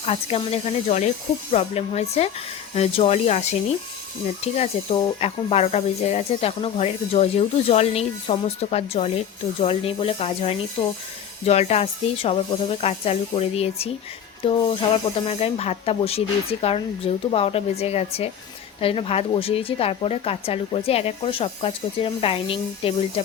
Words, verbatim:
আজকে আমাদের এখানে জলের খুব প্রবলেম হয়েছে, জলই আসেনি। ঠিক আছে, তো এখন বারোটা বেজে গেছে, তো এখনও ঘরের যেহেতু জল নেই, সমস্ত কাজ জলের, তো জল নেই বলে কাজ হয়নি। তো জলটা আসতেই সবার প্রথমে কাজ চালু করে দিয়েছি। তো সবার প্রথমে আগে আমি ভাতটা বসিয়ে দিয়েছি, কারণ যেহেতু বারোটা বেজে গেছে তাই জন্য ভাত বসিয়ে দিয়েছি, তারপরে কাজ চালু করেছি। এক এক করে সব কাজ করছি। যেমন ডাইনিং টেবিলটা